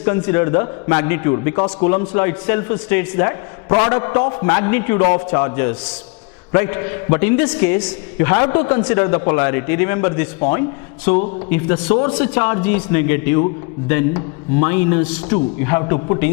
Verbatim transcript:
consider the magnitude, because Coulomb's law itself states that product of magnitude of charges, right? But in this case you have to consider the polarity, remember this point. So if the source charge is negative, then minus two you have to put in